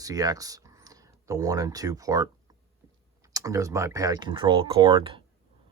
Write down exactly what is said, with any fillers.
C X, the one and two port. And there's my pad control cord.